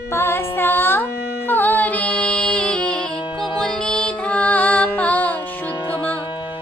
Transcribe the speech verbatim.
পাসা হরে কোমল Nida পা শুদ্ধ মা